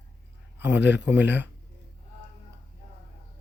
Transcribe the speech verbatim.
আমাদের কুমিল্লা।